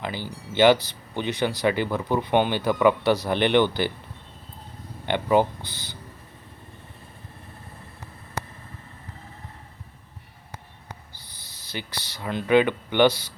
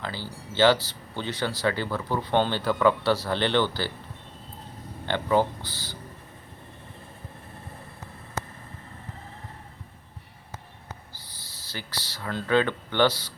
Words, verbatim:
आणि याच पोझिशनसाठी भरपूर फॉर्म इथं प्राप्त झालेले होते. ॲप्रॉक्स सिक्स हंड्रेड प्लस